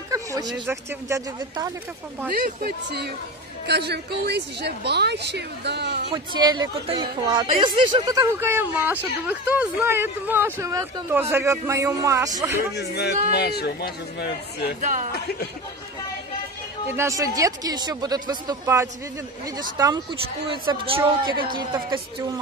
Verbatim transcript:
Не захотів дядю Віталіка побачити? Не хотів. Каже, колись вже бачив, да. По телеку, та й хватить. А я слышу, хто там гукає Маша. Думаю, хто знає Машу в этом Кто парке? Зовет мою Машу? Кто не знает Машу? Машу знают все. Да. И наши детки еще будут выступать. Видишь, там кучкуются пчелки какие-то в костюмах.